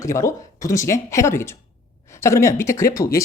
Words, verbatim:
그게 바로 부등식의 해가 되겠죠. 자, 그러면 밑에 그래프 예시